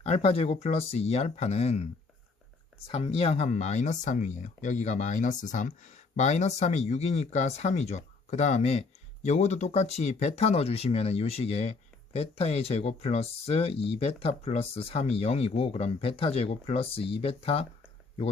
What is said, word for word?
알파 제곱 플러스 이 알파는 삼 이항한 마이너스 삼이에요. 여기가 마이너스 삼. 마이너스 삼이 육이니까 삼이죠. 그 다음에 요것도 똑같이 베타 넣어주시면은 요 식에 베타의 제곱 플러스 이 베타 플러스 삼이 영이고, 그럼 베타 제곱 플러스 이 베타